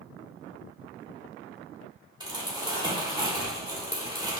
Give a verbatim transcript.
(no speech)